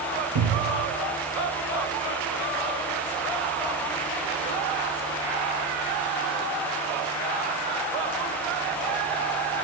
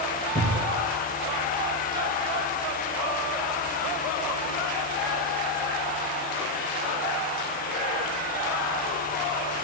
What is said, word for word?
(no speech)